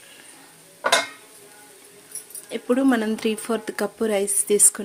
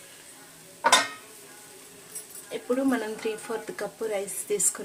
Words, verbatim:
ఇప్పుడు మనం three fourth cup rice తీసుకుని